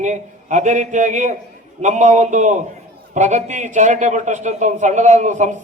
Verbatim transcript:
ಅದೇ ರೀತಿಯಾಗಿ ನಮ್ಮ ಒಂದು ಪ್ರಗತಿ ಚಾರಿಟೇಬಲ್ ಟ್ರಸ್ಟ್ ಅಂತ ಒಂದು ಸಣ್ಣದಾದ ಸಂಸ್ಥೆ